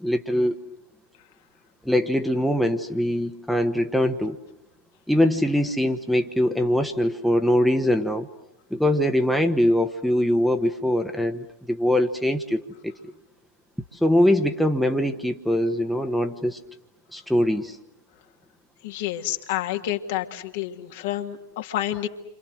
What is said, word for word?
little like little moments we can't return to. Even silly scenes make you emotional for no reason now because they remind you of who you were before and the world changed you completely. So movies become memory keepers, you know, not just stories. Yes, I get that feeling from a finding